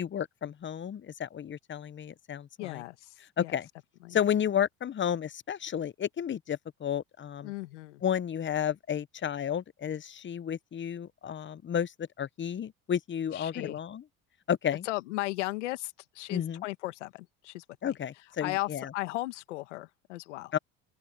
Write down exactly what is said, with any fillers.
You work from home? Is that what you're telling me it sounds like? Yes, Okay. yes, So definitely. when you work from home, especially, it can be difficult. Um, Mhm. one, you have a child. Is she with you, um, most of the or he with you all day She. long? And Okay. so my youngest, she's Mhm. twenty-four seven. She's with me. Okay. So I y also yeah. I homeschool her as well.